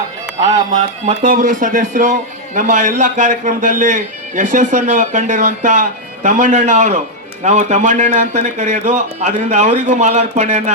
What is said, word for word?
ಆ ಮತ್ತೊಬ್ಬರು ಸದಸ್ಯರು ನಮ್ಮ ಎಲ್ಲ ಕಾರ್ಯಕ್ರಮದಲ್ಲಿ ಯಶಸ್ಸನ್ನು ಕಂಡಿರುವಂತ ತಮ್ಮಣ್ಣಣ್ಣ ಅವರು, ನಾವು ತಮ್ಮಣ್ಣಣ್ಣ ಅಂತಾನೆ ಕರೆಯೋದು, ಅದರಿಂದ ಅವರಿಗೂ ಮಾಲಾರ್ಪಣೆಯನ್ನ